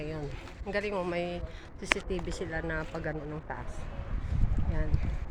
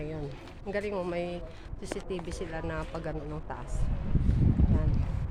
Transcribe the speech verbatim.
Ayun. Ang galing mo, may C C T V sila na pag ano ng taas. Yan.